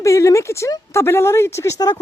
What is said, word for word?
belirlemek için tabelaları çıkışlara